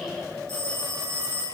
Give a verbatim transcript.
(no speech)